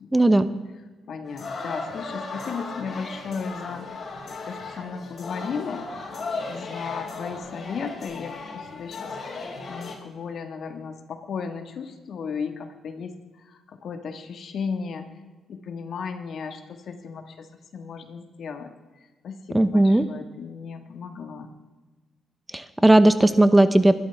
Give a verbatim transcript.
Ну да. Понятно. Да, слушай, спасибо тебе большое за то, что со мной поговорила, за твои советы. Я как-то себя сейчас немножко более, наверное, спокойно чувствую, и как-то есть какое-то ощущение и понимание, что с этим вообще совсем можно сделать. Спасибо Мгм. большое, ты мне помогла. Рада, что смогла тебе